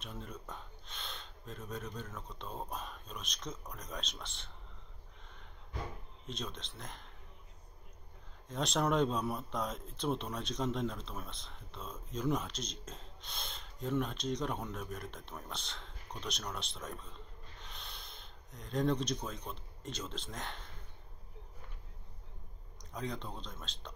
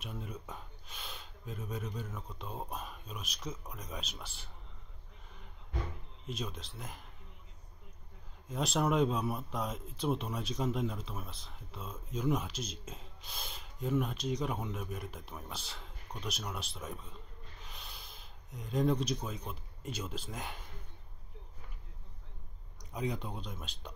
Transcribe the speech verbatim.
チャンネルベルベルベルのことをよろしくお願いします。以上ですね。明日のライブはまたいつもと同じ時間帯になると思います。えっと、夜のはちじ、夜のはちじから本ライブやりたいと思います。今年のラストライブ。えー、連絡事項は以上ですね。ありがとうございました。